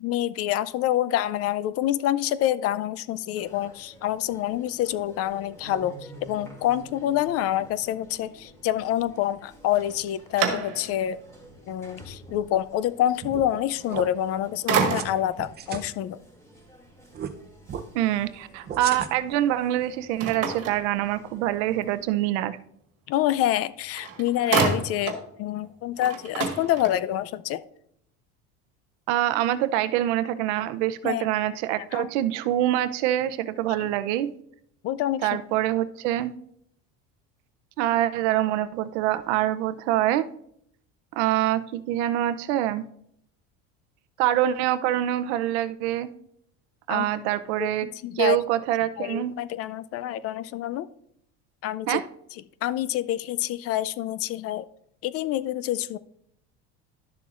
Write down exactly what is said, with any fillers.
মেহেদী আসলে ওর গান মানে আমি রূপম ইসলাম হিসেবে গান আমি শুনছি এবং আমার কাছে মনে হয়েছে যে ওর গান অনেক ভালো এবং কণ্ঠগুলা না আমার কাছে হচ্ছে যেমন অনুপম, অরিজিৎ, তারপর হচ্ছে উম রূপম, ওদের কণ্ঠগুলো অনেক সুন্দর এবং আমার কাছে মনে হয় আলাদা, অনেক সুন্দর। হুম। আহ একজন বাংলাদেশি সিঙ্গার আছে, তার গান আমার খুব ভালো লাগে, সেটা হচ্ছে মিনার। ও হ্যাঁ, মিনারের ওই যে উম, কোনটা কোনটা ভালো লাগে তোমার সবচেয়ে? আহ আমার তো টাইটেল মনে থাকে না, বেশ হ্যাঁ, কয়েকটা গান আছে, একটা হচ্ছে ঝুম আছে, সেটা তো ভালো লাগেই। ওইটা অনেক সুন্দর। তারপরে হচ্ছে আর যারা মনে করতে দাও, আর বোধ হয় আহ কি কি যেন আছে, কারণে অকারণেও ভালো লাগে। আমি আহ তারপরে কেউ জিগাই কথা জিগাই রাখেনি। এরকম একটা গান আছে না, এটা অনেক সুন্দর না? আমি যে হ্যাঁ। দেখেছি- আমি যে দেখেছি হায়, শুনেছি হায়, এটাই মেবি হচ্ছে ঝুম।